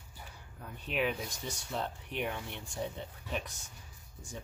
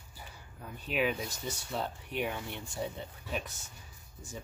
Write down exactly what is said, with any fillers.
On here, there's this flap here on the inside that protects the zipper.